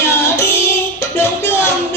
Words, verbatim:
nhỏ đi đúng đường